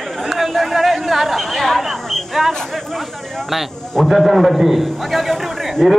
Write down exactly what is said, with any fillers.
ఉద్దతంబట్టి